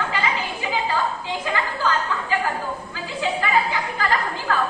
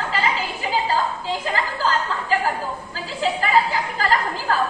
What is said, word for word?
त्याला टेन्शन येतं, टेन्शनातून तो आत्महत्या करतो. म्हणजे शेतकऱ्याच्या पिकाला हमी भाव